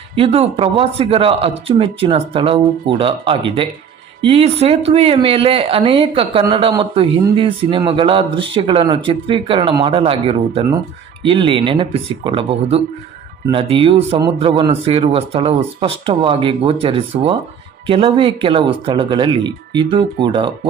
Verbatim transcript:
ಇದು ಪ್ರವಾಸಿಗರ ಅಚ್ಚುಮೆಚ್ಚಿನ ಸ್ಥಳವೂ ಕೂಡ ಆಗಿದೆ. ಈ ಸೇತುವೆಯ ಮೇಲೆ ಅನೇಕ ಕನ್ನಡ ಮತ್ತು ಹಿಂದಿ ಸಿನಿಮಾಗಳ ದೃಶ್ಯಗಳನ್ನು ಚಿತ್ರೀಕರಣ ಮಾಡಲಾಗಿರುವುದನ್ನು ಇಲ್ಲಿ ನೆನಪಿಸಿಕೊಳ್ಳಬಹುದು. ನದಿಯು ಸಮುದ್ರವನ್ನು ಸೇರುವ ಸ್ಥಳವು ಸ್ಪಷ್ಟವಾಗಿ ಗೋಚರಿಸುವ ಕೆಲವೇ ಕೆಲವು ಸ್ಥಳಗಳಲ್ಲಿ ಇದು ಕೂಡ